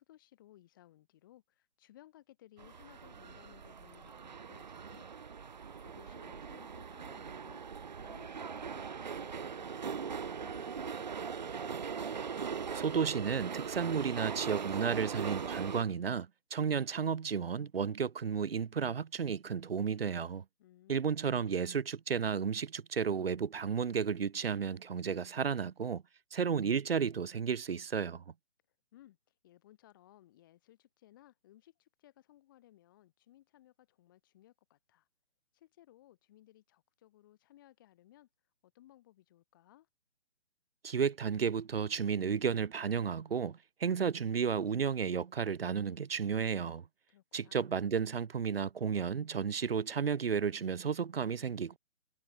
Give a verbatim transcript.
소도시로 이사 온 뒤로 주변 가게들이 하나둘 된다는 부분이 부담스러웠어요. 도시를 살면서 소도시는 특산물이나 지역 문화를 살린 관광이나 청년 창업 지원, 원격 근무 인프라 확충이 큰 도움이 돼요. 음, 일본처럼 예술 축제나 음식 축제로 외부 방문객을 유치하면 경제가 살아나고 새로운 일자리도 생길 수 있어요. 음, 일본처럼 예술 축제나 음식 축제가 성공하려면 주민 참여가 정말 중요할 것 같아. 실제로 주민들이 적극적으로 참여하게 하려면 어떤 방법이 좋을까? 기획 단계부터 주민 의견을 반영하고 행사 준비와 운영의 역할을 나누는 게 중요해요. 직접 그렇구나. 만든 상품이나 공연, 전시로 참여 기회를 주면 소속감이 생기고